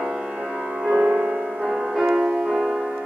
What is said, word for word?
(no speech)